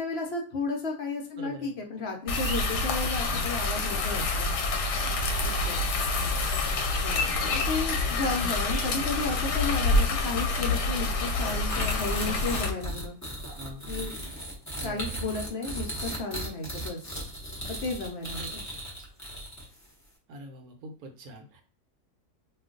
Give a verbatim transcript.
त्यावेळेला असं थोडंसं काही असेल ना ठीक आहे, पण रात्रीच्या झोपेच्या वेळेला असं काही आवाज होतो आणि कधी कधी असं पण व्हायला लागलं की काहीच बोलत नाही, नुसतं शांत हळूहळू बघायला लागलं की काहीच बोलत नाही, नुसतं शांत राहायचं बस, तर ते जमायला लागलं. अरे बाबा खूपच छान.